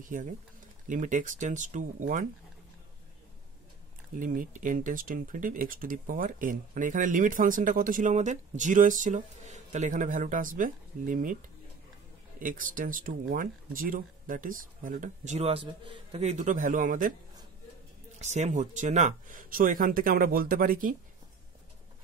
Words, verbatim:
देखिए आगे limit x tense to one limit n tense to infinity x to the power n মানে এখানে limit ফাংশনটা কত ছিল আমাদের জিরো এসেছিল তাহলে এখানে ভ্যালুটা আসবে limit x tends to one zero that is ভ্যালুটা জিরো আসবে তাহলে এই দুটো ভ্যালু আমাদের সেম হচ্ছে না সো এখান থেকে আমরা বলতে পারি কি